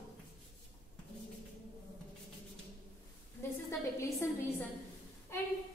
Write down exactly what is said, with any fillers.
This is the depletion region, and